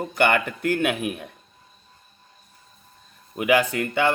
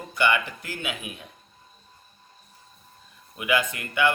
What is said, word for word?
काटती नहीं है। उदासीनता